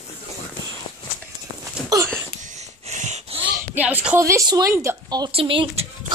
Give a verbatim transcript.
Now, let's call this one the ultimate